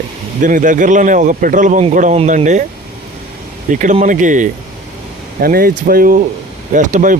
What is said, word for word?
దీనికి దగ్గరలోనే ఒక పెట్రోల్ బంక్ కూడా ఉందండి. ఇక్కడ మనకి ఎన్హెచ్ ఫైవ్ వెస్ట్ బై